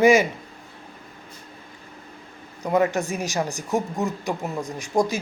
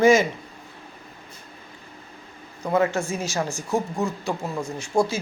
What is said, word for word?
তোমার একটা জিনিস আনেছি, খুব গুরুত্বপূর্ণ জিনিস। প্রতি